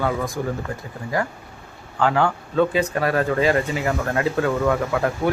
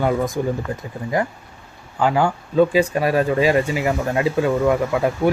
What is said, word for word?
நாலு வசூல் வந்து பெற்றிருக்கிறேங்க. ஆனால் லோகேஷ் கனகராஜுடைய ரஜினிகாந்தோட நடிப்பில் உருவாக்கப்பட்ட கூலி